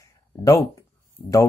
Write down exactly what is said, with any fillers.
Doubt. Doubt